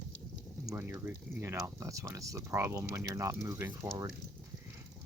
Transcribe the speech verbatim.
when you're, you know, that's when it's the problem, when you're not moving forward.